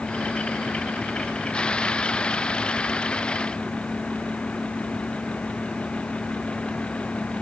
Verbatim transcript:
(no speech)